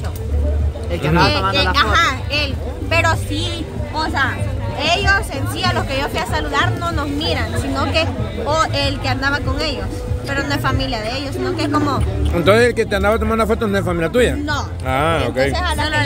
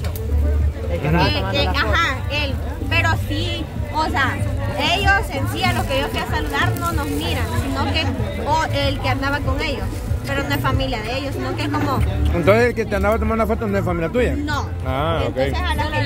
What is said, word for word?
El que estaba tomando la foto. Ajá, él. Pero sí, o sea, ellos en sí, a los que yo fui a saludar, no nos miran, sino que o el que andaba con ellos. Pero no es familia de ellos, sino que es como... Entonces el que te andaba tomando una foto no es familia tuya. No. Ah, ok. Entonces a la